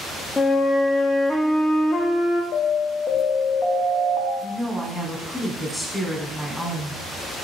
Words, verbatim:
I know I have a pretty good spirit of my own.